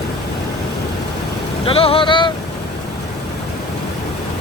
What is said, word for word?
ਚਲੋ ਹੋਰ